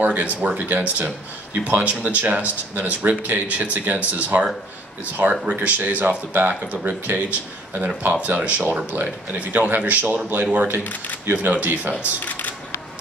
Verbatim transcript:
organs work against him. You punch him in the chest, and then his rib cage hits against his heart. His heart ricochets off the back of the rib cage, and then it pops out his shoulder blade. And if you don't have your shoulder blade working, you have no defense.